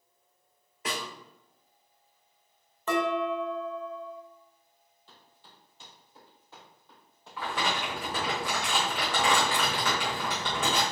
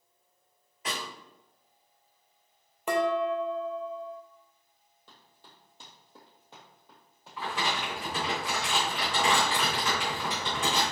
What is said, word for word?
(no speech)